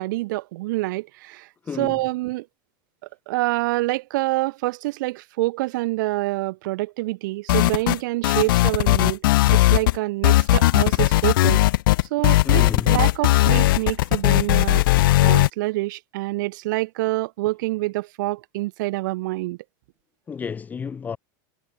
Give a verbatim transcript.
study the whole night. So Hmm. um, uh, like uh, first is like focus and uh, productivity. So brain can shapes our mood. It's like a next us is focus. So like lack of sleep makes the brain uh, uh, sluggish, and it's like uh, working with the fog inside our mind. Yes, you are.